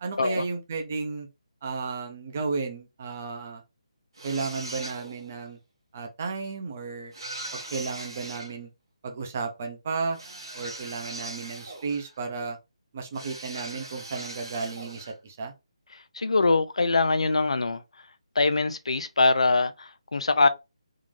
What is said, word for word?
Ano kaya Oo. yung puwedeng, um, gawin? Ah, kailangan ba namin ng, ah, time or 'pag kailangan ba namin pag-usapan pa or kailangan namin ng space para mas makita namin kung saan nanggagaling yung isa't isa? Siguro kailangan niyo ng ano, time and space para kung saka